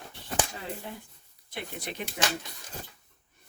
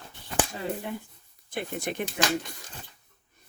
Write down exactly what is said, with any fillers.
Öyle çeke çeke düzenledim.